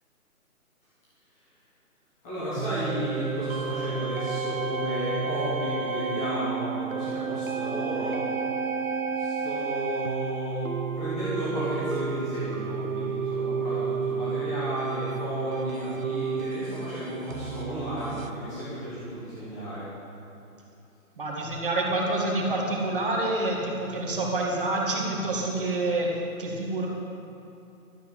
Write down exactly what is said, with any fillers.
Allora, sai cosa sto facendo adesso come hobby, mi dedichiamo così a post lavoro? Sto prendendo qualche lezione di disegno, quindi mi sono comprato tutto il materiale, fogli, matite e sto facendo un corso online perché mi è sempre piaciuto disegnare. Ma disegnare qualcosa di particolare, tipo che ne so, paesaggi piuttosto che, che figure.